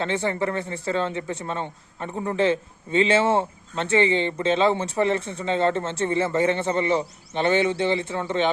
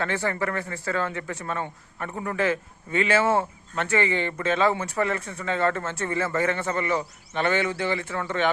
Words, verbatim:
కనీసం ఇన్ఫర్మేషన్ ఇస్తారో అని చెప్పేసి మనం అనుకుంటుంటే వీళ్ళేమో మంచి ఇప్పుడు ఎలాగో మున్సిపల్ ఎలక్షన్స్ ఉన్నాయి కాబట్టి మంచి వీళ్ళేమో బహిరంగ సభల్లో నలభై వేలు ఉద్యోగాలు ఇచ్చిన అంటారు,